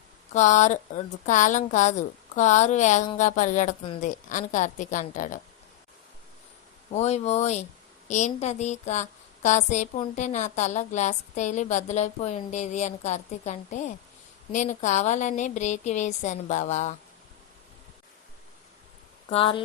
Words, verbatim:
Car కాలం కాదు, car వేగంగా పరిగెడుతుంది అని కార్తీక్ అంటాడు. ఓయ్ ఓయ్ ఏంటది, కా కాసేపు ఉంటే నా తల గ్లాస్కి తగిలి బద్దలైపోయి ఉండేది అని కార్తీక్ అంటే, నేను కావాలనే బ్రేక్ వేశాను బావా. కారులో